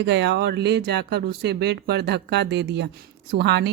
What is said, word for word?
गया और ले जाकर उसे बेड पर धक्का दे दिया। सुहानी